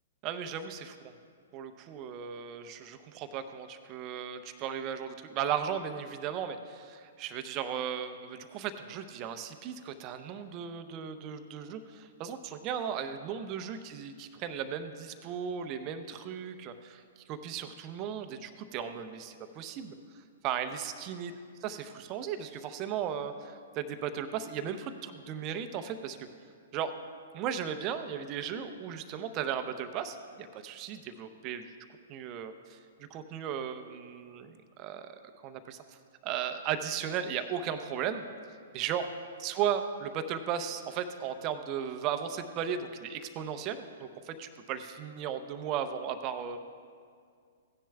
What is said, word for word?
Ah mais j'avoue, c'est fou, hein. Pour le coup, heu, je je comprends pas comment tu peux tu peux arriver à ce genre de truc. Bah, l'argent, bien évidemment, mais je veux dire, heu, bah, du coup, en fait, ton jeu devient insipide, quoi. Tu as un nombre de de de de jeux. De toute façon, tu regardes, hein, le nombre de jeux qui qui prennent la même dispo, les mêmes trucs, qui copient sur tout le monde et du coup, tu es en mode: «Mais c'est pas possible». Enfin et les skins et ça, c'est frustrant aussi parce que forcément, heu, tu as des battle pass, il y a même plus de trucs de mérite, en fait, parce que genre, moi, j'aimais bien, il y avait des jeux où justement tu avais un battle pass, il y a pas de souci, développer du contenu, heu, du contenu, hem, heu, comment on appelle ça? Heu, additionnel, il y a aucun problème. Mais genre, soit le battle pass, en fait, en termes de va avancer de palier, donc il est exponentiel, donc en fait, tu peux pas le finir en deux mois avant à part, heu